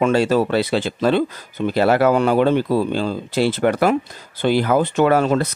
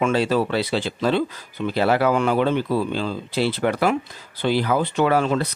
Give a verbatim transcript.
కొండ అయితే ఒక ప్రైస్గా చెప్తున్నారు. సో మీకు ఎలా కావాలన్నా కూడా మీకు మేము చేయించి పెడతాం. సో ఈ హౌస్ చూడాలనుకుంటే